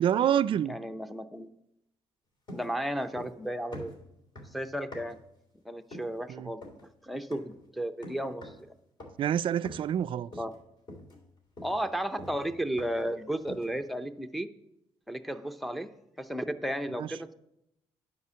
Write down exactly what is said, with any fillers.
يا راجل يعني مثلا ده معايا انا مش عارف الباقي عملوا ايه، بس هي سالكه يعني ما كانتش وحشه خالص. عشته في في دقيقه ونص يعني. يعني هي سالتك سؤالين وخلاص. اه اه تعالى حتى اوريك الجزء اللي هي سالتني فيه، خليك تبص عليه بحيث انك انت يعني لو ماشي. كده